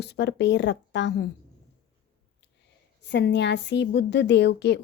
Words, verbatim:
उस पर पैर रखता हूँ। सन्यासी बुद्ध देव के